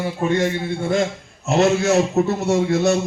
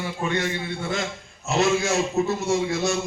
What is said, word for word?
ಕೊಡುಗೆಯಾಗಿ ನೀಡಿದ್ದಾರೆ. ಅವರಿಗೆ ಅವ್ರ ಕುಟುಂಬದವ್ರಿಗೆ ಎಲ್ಲರಿಗೂ